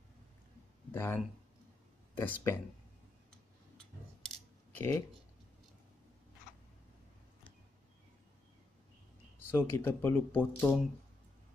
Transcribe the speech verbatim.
dan test pen. Okay. So kita perlu potong